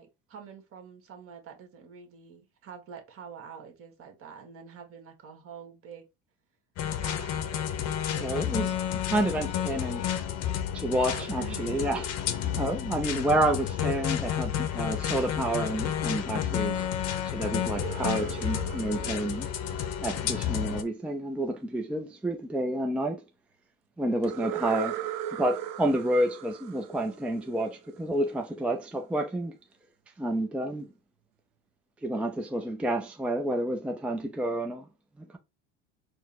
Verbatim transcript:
like coming from somewhere that doesn't really have like power outages like that, and then having like a whole big. So it was kind of entertaining to watch, actually. Yeah. Uh, I mean, where I was staying, they had uh, solar power and, and batteries, so there was like power to maintain air conditioning and everything, and all the computers through the day and night when there was no power. But on the roads was, was quite entertaining to watch because all the traffic lights stopped working, and um, people had to sort of guess whether, whether it was their time to go or not.